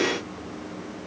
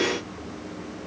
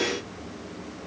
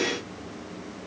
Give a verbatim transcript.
(no speech)